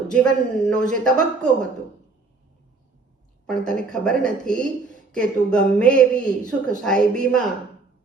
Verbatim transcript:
જીવનનો જે તબક્કો હતો, પણ તને ખબર નથી કે તું ગમે એવી સુખ સાહેબીમાં